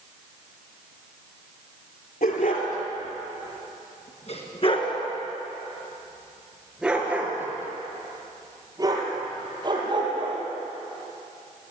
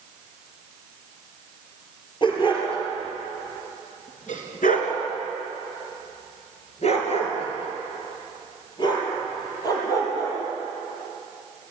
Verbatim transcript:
(no speech)